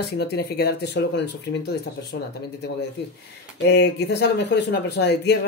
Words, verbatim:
si no tienes que quedarte solo con el sufrimiento de esta persona, también te tengo que decir. Eh, quizás a lo mejor es una persona de tierra,